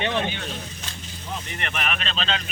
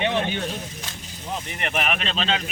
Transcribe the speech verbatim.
કેવો વ્યૂ વાહ બીજે ભાઈ આગળ બનાડ